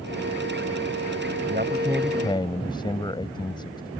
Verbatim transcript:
The opportunity came in December eighteen sixty.